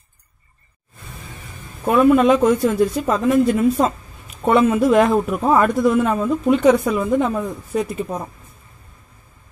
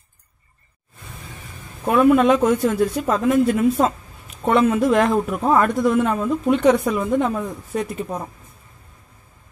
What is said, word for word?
குழம்பு நல்லா கொதிச்சு வந்துருச்சு. பதினஞ்சு நிமிஷம் குழம்பு வந்து வேக விட்டுருக்கோம். அடுத்தது வந்து நம்ம வந்து புளிக்கரைசல் வந்து நம்ம சேர்த்திக்க போகிறோம்.